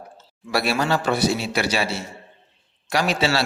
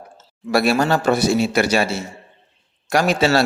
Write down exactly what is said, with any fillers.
bagaimana proses ini terjadi. Kami tenaga